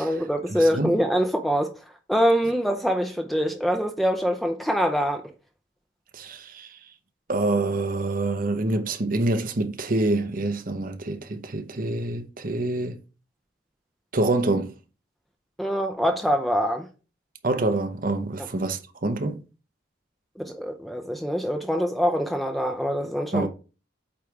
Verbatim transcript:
Da bist du ja schon hier einen voraus. Ähm, was habe ich für dich? Was ist die Hauptstadt von Kanada? Äh, irgendwas, irgendetwas mit T. Wie heißt es nochmal? T, T, T, T, T. Toronto. Äh, Ottawa. Ottawa. Oh, Ja, von was? Toronto? bitte, äh, weiß ich nicht. Aber Toronto ist auch in Kanada, aber das ist anscheinend. Oh.